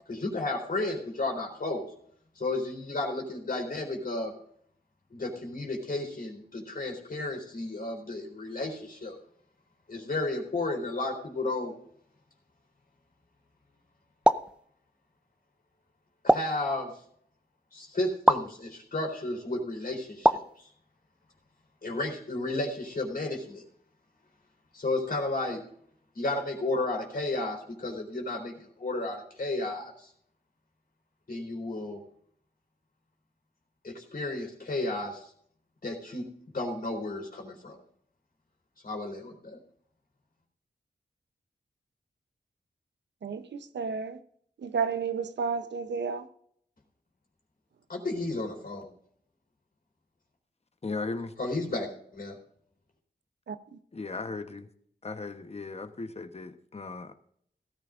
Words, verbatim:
Because you can have friends, but y'all not close. So it's, you got to look at the dynamic of the communication, the transparency of the relationship. It's very important. A lot of people don't have systems and structures with relationships and relationship management. So it's kind of like you got to make order out of chaos, because if you're not making order out of chaos, then you will experience chaos that you don't know where it's coming from. So I will end with that. Thank you, sir. You got any response, Denzel? I think he's on the phone. Yeah, hear me? Oh, he's back now. Yeah, I heard you. I heard you. Yeah, I appreciate that. Uh,